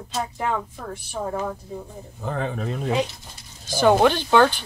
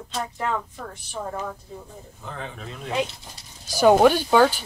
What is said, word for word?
pack down first so I don't have to do it later. Alright, whatever you want to do. Hey. So, what is Bart's